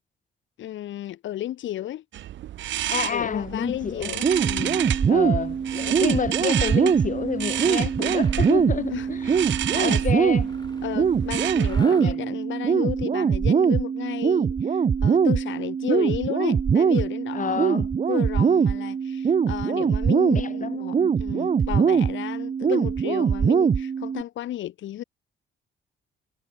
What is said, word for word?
Ừm, ở Liên Chiểu ấy. À, Ở à, Vang Liên Liên Chiểu. Chiểu. Ờ, khi mà nghe từ Liên Chiểu thì mình nghe OK. Ờ, bạn nếu mà đi đến Paradise thì bạn phải dành nguyên một ngày, ờ, từ sáng đến chiều để đi luôn ấy. Tại vì ở trên đó Ờ. vừa rộng mà lại, ờ, nếu mà mình Đẹp lắm. bỏ ừm, bỏ vé ra từ gần một triệu mà mình không tham quan hết thì hơi